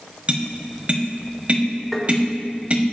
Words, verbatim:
(no speech)